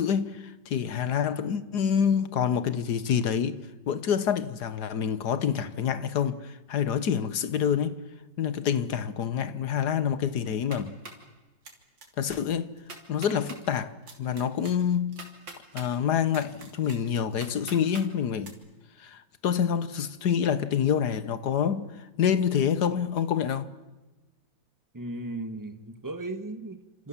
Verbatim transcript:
ấy, thì Hà Lan vẫn ừm, còn một cái gì, gì gì đấy vẫn chưa xác định rằng là mình có tình cảm với Ngạn hay không, hay đó chỉ là một cái sự biết ơn ấy. Nên là cái tình cảm của Ngạn với Hà Lan là một cái gì đấy mà thật sự ấy, nó rất là phức tạp, và nó cũng ờ, mang lại cho mình nhiều cái sự suy nghĩ ấy. Mình phải tôi xem xong tôi suy nghĩ là cái tình yêu này nó có nên như thế hay không ấy. Ông công nhận không? Ừm, với